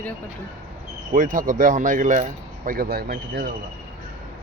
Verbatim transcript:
কই থাকো দেখো না গেলে পাইকা যায় মানুষ নিয়ে যাবো না।